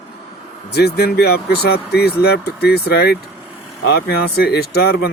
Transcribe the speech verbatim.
जिस दिन भी आपके साथ तीस लेफ्ट तीस राइट, आप यहाँ से स्टार बन